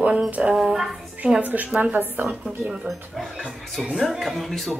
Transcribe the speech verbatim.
Und äh, ich bin ganz gespannt, was es da unten geben wird. Hast du Hunger? Ich habe noch nicht so